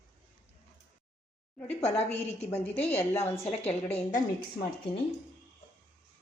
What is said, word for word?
ನೋಡಿ ಪಲಾವ್ ಈ ರೀತಿ ಬಂದಿದೆ. ಎಲ್ಲ ಒಂದ್ಸಲ ಕೆಳಗಡೆಯಿಂದ ಮಿಕ್ಸ್ ಮಾಡ್ತೀನಿ.